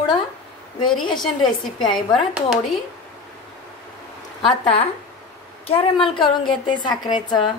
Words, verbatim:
थोडं variation recipe आहे बरं थोडी. आता कॅरेमल करून घेते साखरेचं.